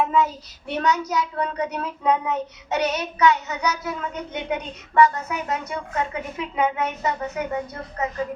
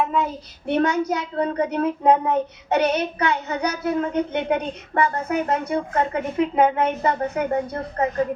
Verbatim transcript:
नाही, भीमांची आठवण कधी मिटणार नाही. अरे एक काय हजार जन्म घेतले तरी बाबासाहेबांचे उपकार कधी फिटणार नाहीत. बाबासाहेबांचे उपकार कधी